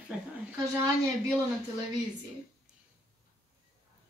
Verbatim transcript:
Kaže, Anja je bilo na televiziji.